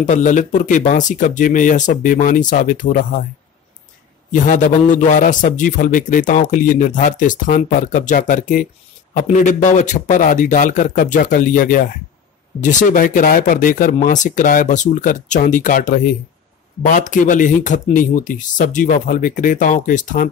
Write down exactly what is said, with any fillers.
पर ललितपुर के बांसी कब्जे में यह सब बेमानी साबित हो रहा है। यहाँ दबंगों द्वारा सब्जी फल विक्रेताओं के लिए निर्धारित स्थान पर कब्जा करके अपने डिब्बा व छप्पर आदि डालकर कब्जा कर लिया गया है, जिसे वह किराए पर देकर मासिक किराया वसूल कर चांदी काट रहे हैं। बात केवल यहीं खत्म नहीं होती, सब्जी व फल विक्रेताओं के स्थान